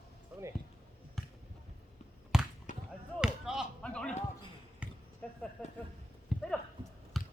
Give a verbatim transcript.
성훈이. 나이스. 자, 한 더 올려. 됐어, 됐어. 때려.